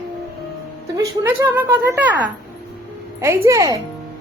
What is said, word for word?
তুমি শুনেছো আমার কথাটা? এই যে